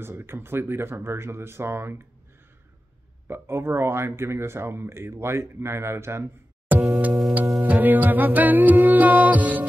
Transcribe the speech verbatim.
It's a completely different version of this song. But overall, I'm giving this album a light nine out of ten. Have you ever been lost?